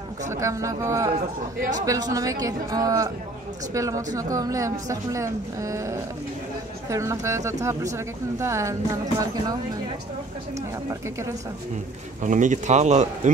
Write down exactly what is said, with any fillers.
Það er gaman að fá að spila svona mikið og spila móti svona góðum liðum, sterkum liðum. Þau eru náttúrulega auðvitað að tapla sér að gegnum þetta en það náttúrulega var ekki nóg, en já, bara geggjað reynsla. Það er svona mikið talað um